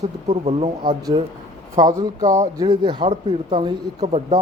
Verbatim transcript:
ਸਿੱਧਪੁਰ ਵੱਲੋਂ ਅੱਜ ਫਾਜ਼ਿਲਕਾ ਜ਼ਿਲ੍ਹੇ ਦੇ ਹੜ੍ਹ ਪੀੜਤਾਂ ਲਈ ਇੱਕ ਵੱਡਾ